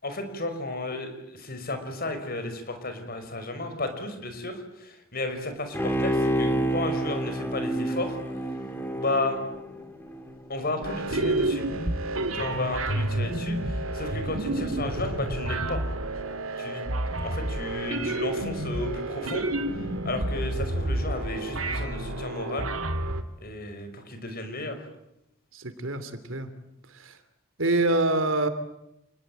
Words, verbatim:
En fait, tu vois, quand, euh, c'est c'est un peu ça avec euh, les supporters du Paris Saint-Germain, pas tous bien sûr, mais avec certains supporters, c'est que quand un joueur ne fait pas les efforts, bah on va un peu lui tirer dessus. Tu vois, on va un peu lui tirer dessus. Sauf que quand tu tires sur un joueur, bah tu ne l'aides pas. Tu, en fait, tu, tu l'enfonces au plus profond, alors que ça se trouve le joueur avait juste besoin de soutien moral et pour qu'il devienne meilleur. C'est clair, c'est clair. Et euh,